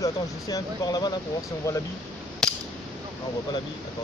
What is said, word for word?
Attends, j'essaie un coup par là-bas là pour voir si on voit la bille. Non, on voit pas la bille. Attends.